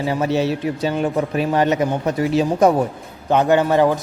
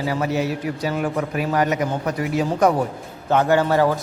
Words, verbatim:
અને અમારી આ યુટ્યુબ ચેનલ ઉપર ફ્રીમાં એટલે કે મફત વિડીયો મુકાવવો હોય તો આગળ અમારા